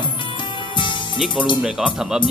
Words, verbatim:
Nhét volume này còn áp thầm âm.